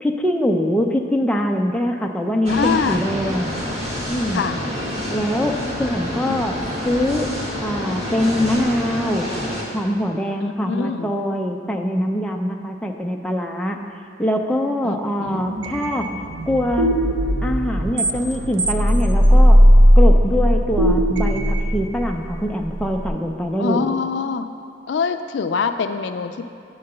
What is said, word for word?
พริกขี้หนูพริกจินดาอะไรอย่างนี้ก็ได้ค่ะแต่ว่าเน้นอ่าเป็นสีแดงอืมค่ะแล้วคุณแอมก็ซื้ออ่าเป็นมะนาวหอมหัวแดงค่ะอืมาซอมยใส่ในน้ำยำนะคะใส่ไปในปลาร้าแล้วก็อืมอ่าถ้ากลัวอาหารเนี่ยจะมีกลิ่นปลาร้าเนี่ยแล้วก็กลบด้วยตัวใบผักชีฝรั่งค่ะคุณแอมซอยใส่ลงไปได้อ๋อเลยเอ้ยถือว่าเป็นเมนูที่